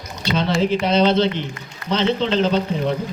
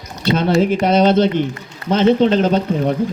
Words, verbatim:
छान आहे की, टाळ्या वाजवा की. माझ्याच तोंडाकडे बघताय.